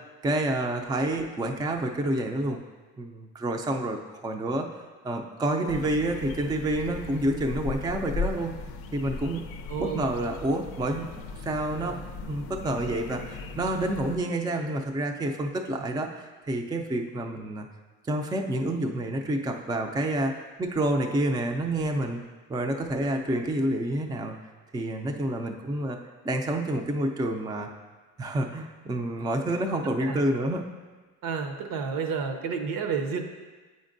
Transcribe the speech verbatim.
Cái, a, thấy quảng cáo về cái đôi giày đó luôn. Ừm, rồi xong rồi hồi nữa, ờ, coi cái ti vi á, thì trên ti vi nó cũng giữa chừng nó quảng cáo về cái đó luôn, thì mình cũng bất Ồ. ngờ là "Ủa, bởi sao nó, ừm, bất ngờ vậy và nó đến ngẫu nhiên hay sao?" Nhưng mà thật ra khi mà phân tích lại đó, thì cái việc mà mình, à, cho phép những ứng dụng này nó truy cập vào cái, a, micro này kia nè, nó nghe mình, rồi nó có thể, a, truyền cái dữ liệu như thế nào, thì, à, nói chung là mình cũng, a, đang sống trong một cái môi trường mà, ừm, mọi thứ nó hông Tức còn riêng là tư nữa. À, tức là bây giờ cái định nghĩa về riêng